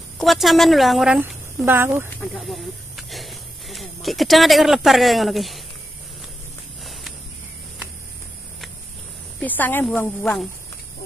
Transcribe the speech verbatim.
Kuat sampean lho anguran Bang aku. Agak wong. Ki gedang adek lebar kaya ngono ki. Pisangnya buang-buang.